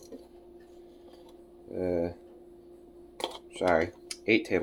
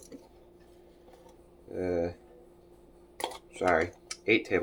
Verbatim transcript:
Uh, sorry, eight tablespoons.